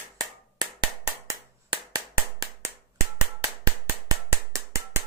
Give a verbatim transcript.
(no speech)